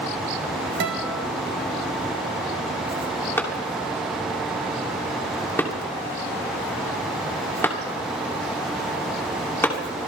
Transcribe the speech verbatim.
(no speech)